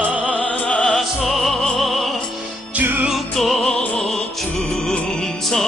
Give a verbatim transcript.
알아서 죽도록 충성